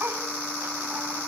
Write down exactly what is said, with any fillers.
(no speech)